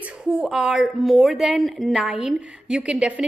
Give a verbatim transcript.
who are more than nine, you can definitely